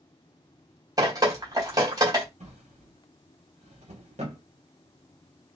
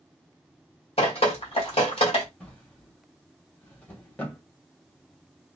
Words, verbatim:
(no speech)